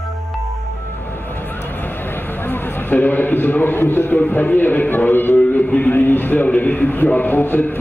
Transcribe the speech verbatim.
C'est la question suivante, nous sommes dans le premier épreuve, le prix du ministère de l'Agriculture à trente-sept